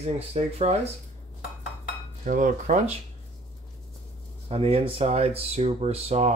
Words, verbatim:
Using steak fries, got a little crunch on the inside, super soft.